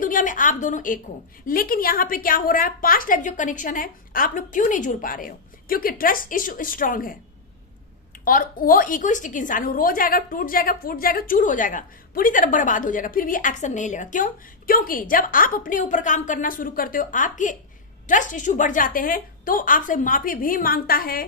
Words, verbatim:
दुनिया में आप दोनों एक हो, लेकिन यहां पे क्या हो रहा है, पास्ट लाइफ जो कनेक्शन है आप लोग क्यों नहीं जुड़ पा रहे हो, क्योंकि ट्रस्ट इशू स्ट्रांग है और वो इगोइस्टिक इंसान है, रो जाएगा, टूट जाएगा, फूट जाएगा, चूर हो जाएगा, पूरी तरह बर्बाद हो जाएगा, फिर भी एक्शन नहीं लेगा। क्यों? क्योंकि जब आप अपने ऊपर काम करना शुरू करते हो, आपके ट्रस्ट इशू बढ़ जाते हैं, तो आपसे माफी भी मांगता है,